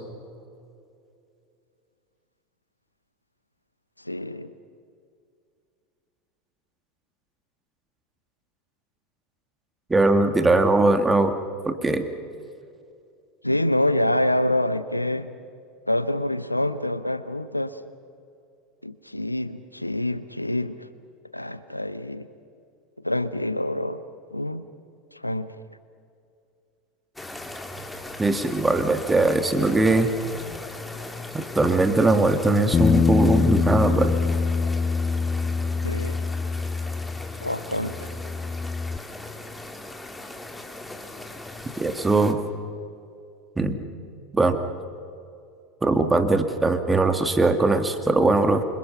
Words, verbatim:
Y ahora tirar el ojo de nuevo, porque Sí, no, ya, ya, ya, para qué. Para otra comisión, te toca juntas. Y chill, chill, chill. Ay, ay. Tranquilo, bro. Mm, tranquilo. es igual, bestia, siento que actualmente las mujeres también son un poco complicadas, pero y eso, mm, bueno, preocupante el camino a la sociedad con eso, pero bueno, bro.